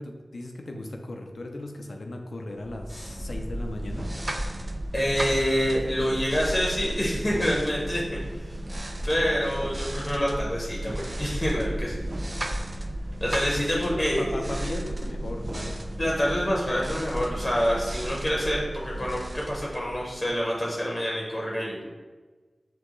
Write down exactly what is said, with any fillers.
Tú dices que te gusta correr. ¿Tú eres de los que salen a correr a las seis de la mañana? Eh, lo llegué a hacer, sí, realmente. Pero yo prefiero la tardecita, porque claro que sí. La tardecita porque... Para familia es mejor, ¿no? La tarde es más fresca, es mejor. O sea, si uno quiere hacer, porque con lo que pasa cuando uno se levanta a la mañana y corre gallo.